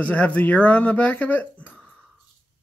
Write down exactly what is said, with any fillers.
Does it have the euro on the back of it?